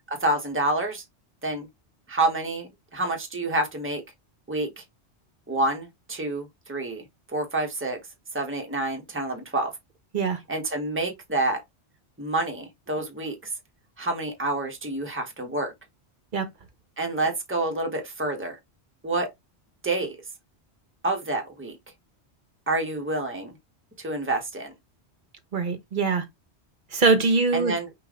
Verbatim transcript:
a thousand dollars, then how many, how much do you have to make week one, two, three, four, five, six, seven, eight, nine, ten, eleven, twelve? Yeah. And to make that money, those weeks, how many hours do you have to work? Yep. And let's go a little bit further. What days of that week are you willing to invest in? Right. Yeah. So do you, and then